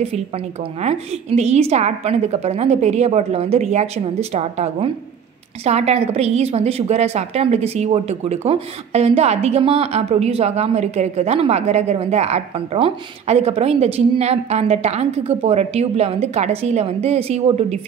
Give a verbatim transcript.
Fill பண்ணிக்கோங்க. இந்த east add பண்ணதுக்கப்புறம் தான் இந்த பெரிய பாட்டிலில் வந்து ரியாக்ஷன் வந்து ஸ்டார்ட் ஆகும். ஸ்டார்ட் ஆனதுக்கப்புறம் ஈஸ்ட் வந்து சுகரை சாப்பிட்டு நம்மளுக்கு சி ஓ டூ கொடுக்கும். அது வந்து அதிகமாக ப்ரொடியூஸ் ஆகாமல் இருக்கிறதுக்கு தான் நம்ம அகர் அகர் வந்து ஆட் பண்ணுறோம். அதுக்கப்புறம் இந்த சின்ன அந்த டேங்க்குக்கு போகிற டியூப்பில் வந்து கடைசியில் வந்து சி ஓ டூ டிஃப்யூ